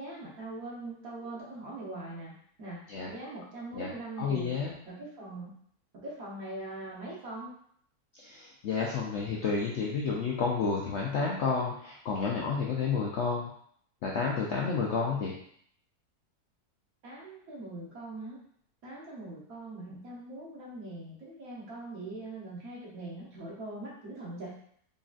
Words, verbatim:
Giá mà tao quên tao quên tao muốn hỏi mày hoài nè. Nè, Dạ, giá một trăm bốn mươi dạ, lăm có gì ngàn á? rồi cái phần rồi cái phần này là mấy con? Dạ, phần này thì tùy á chị, ví dụ như con vừa thì khoảng tám con, còn nhỏ nhỏ thì có thể mười con, là tám từ tám tới mười con á chị. Tám tới mười con hả? Tám tới mười con mà một trăm bốn mươi lăm ngàn, tính ra một con vậy à, gần hai mươi ngàn á. Trời đất ơi, mắc dữ thần trời.